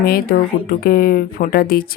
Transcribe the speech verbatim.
মেয়ে তো কুট্টুকে ফোঁটা দিচ্ছে।